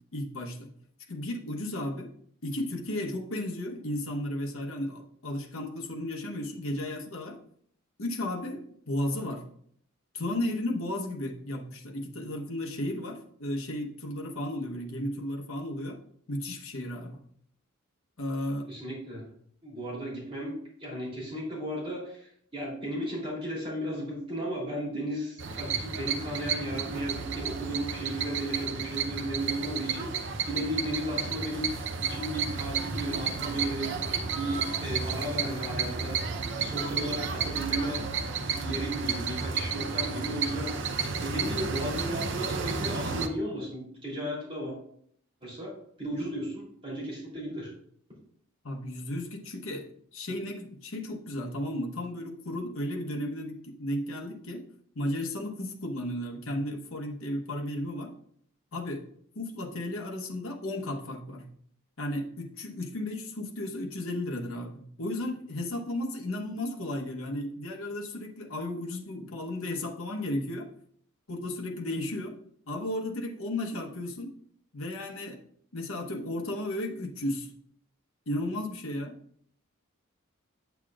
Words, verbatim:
ilk başta. Çünkü bir ucuz abi. İki Türkiye'ye çok benziyor insanları vesaire. Hani alışkanlıkla sorun yaşamıyorsun. Gece hayatı da var. Üç abi boğazı var. Tuna Nehri'ni boğaz gibi yapmışlar. İki tarafında şehir var. Ee, şey turları falan oluyor böyle gemi turları falan oluyor. Müthiş bir şehir abi. Ee, Kesinlikle. Bu arada gitmem yani kesinlikle bu arada ya benim için tabii ki de sen biraz bıktın ama ben deniz beni tanıyan ya ne yazık ki okuduğum şehirde de yaşadığım şehirde deniz olmadığı için yine bir deniz aslında benim için bir tatil bir atma bir yeri, bir e, ara verme hayatta sosyal olarak atabildiğime yeri gibi birkaç nokta gibi o yüzden dediğim gibi Boğaz'ın altında da aslında iyi olmasın. Gece hayatı da var. Varsa bir de ucuz diyorsun. Bence kesinlikle gidilir. Abi yüzde yüz git çünkü şey ne şey çok güzel tamam mı? Tam böyle kurun öyle bir dönemine denk denk geldik ki Macaristan'da H U F kullanıyorlar. Kendi forint diye bir para birimi var. Abi H U F'la T L arasında on kat fark var. Yani üç, üç bin beş yüz H U F diyorsa üç yüz elli liradır abi. O yüzden hesaplaması inanılmaz kolay geliyor. Hani diğerlerde sürekli abi ucuz mu pahalı mı diye hesaplaman gerekiyor. Burada sürekli değişiyor. Abi orada direkt onla çarpıyorsun ve yani mesela atıyorum ortalama bebek üç yüz. İnanılmaz bir şey ya.